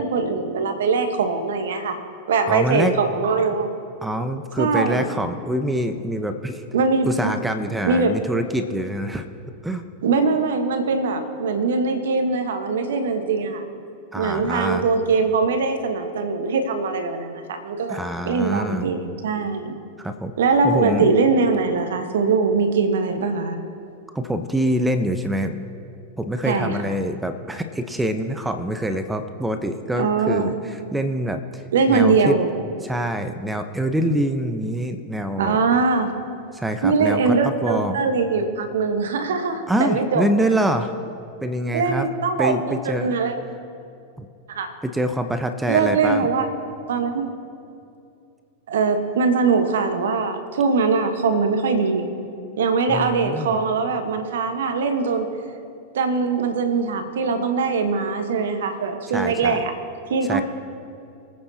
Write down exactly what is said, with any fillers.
คนอื่นเวลาไปแลกของอะไรเงี้ยค่ะแบบไปเทรอ๋อมันแลกดของบ้างอ๋อคือใช่ไปแลกของอุ้ยมีมีแบบ มันมี อุตสาหกรรมอยู่แถวมีแบบนั้นมีธุรกิจอยู่นะ ไม่ไม่ไม่มันเป็นแบบเหมือนเงินในเกมเลยค่ะมันไม่ใช่เงินจริงอะค่ะอ่เหมือนทางาตัวเกมเขาไม่ได้สนับสนุนให้ทำอะไรแบบนั้นนะคะมันก็แบอ่บเล่นกันเองใช่ครับผมแล้วเราของผม ปกติเล่นแนวไหนเหรอคะโซโล่มีเกมอะไรบ้างคะของผมที่เล่นอยู่ใช่ไหมผมไม่เคยใช่ทำอะไรค่ะแบบ exchange ของไม่เคยเลยเพราะปกติก็อ๋อคือเล่นแบบเล่นคนเดียวแนวคิดใช่แนว Elden Ring อย่างนี้แนวอ๋อใช่ครับแนว นี่เล่นเอ็น God เดอ of ร์เอ War ร์ลิงอยู่พักหนึ่ง อ้าวแต่ไม่จบเล่นด้วยเหรอเป็นยังไงเล่นครับต้องไปบอกไปเจอมันอะไรค่ะไปเจอความประทับใจเลิอะไรบ้างกเล่นเพราะว่าตอนนั้น เออมันสนุกค่ะแต่ว่าช่วงนั้นอะคอมมันไม่ค่อยดียังไม่ได้อ๋ออัปเดตคอมแล้วแบบมันค้างอะเล่นจนจำมันจะมีฉากที่เราต้องได้ไอ้ม้าใช่ไหมคะแบบช่วงใช่ใช่แรกๆอะที่ใช่ต้อง